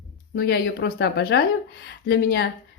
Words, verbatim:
Ну, я ее просто обожаю. Для меня